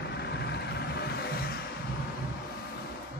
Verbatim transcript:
(no speech)